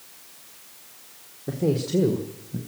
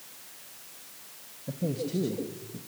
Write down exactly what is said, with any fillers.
Her face too.